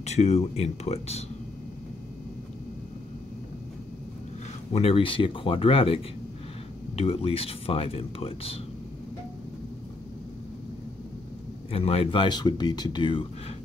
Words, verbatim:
two inputs. Whenever you see a quadratic, do at least five inputs. And my advice would be to do